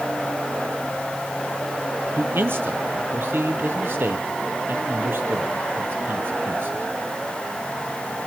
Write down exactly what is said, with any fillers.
who instantly perceived his mistake and understood its consequences.